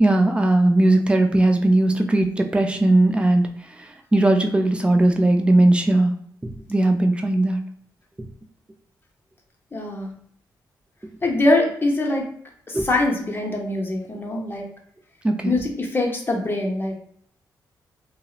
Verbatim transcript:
Yeah, uh, music therapy has been used to treat depression and neurological disorders like dementia. They have been trying that. Yeah, like there is a like science behind the music, you know, like Okay. music affects the brain, like